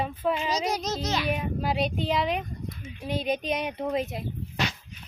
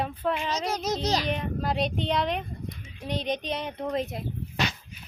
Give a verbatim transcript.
Dumper આવે, એમાં રેતી આવે ને એ રેતી અહીંયા ધોવાઈ જાય.